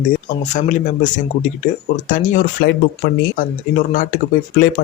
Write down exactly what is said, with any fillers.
அவங்க ஃபேமிலி மெம்பர்ஸையும் கூட்டிக்கிட்டு ஒரு தனியாக ஒரு ஃப்ளைட் புக் பண்ணி அந்த இன்னொரு நாட்டுக்கு போய் ப்ளே